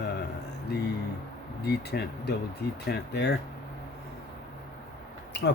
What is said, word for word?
uh, the detent, double detent there.